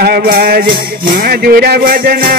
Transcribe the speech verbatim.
आवाज मधुर वदना